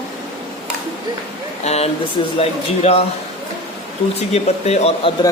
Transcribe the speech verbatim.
and this is like जीरा, तुलसी के पत्ते और अदरक